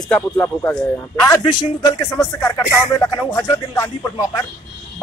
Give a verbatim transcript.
इसका पुतला फूका गया यहाँ पे। आज विश्व हिंदू दल के समस्त कार्यकर्ताओं ने लखनऊ हजरत गांधी प्रतिमा पर